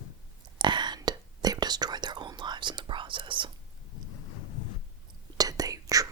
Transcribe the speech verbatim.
and they've destroyed their own lives in the process. Did they truly